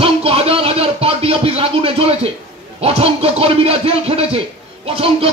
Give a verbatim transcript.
অসংখ্য হাজার হাজার পার্টি অফিস আগুনে জ্বলেছে, অসংখ্য কর্মীরা জেল খেটেছে, অসংখ্য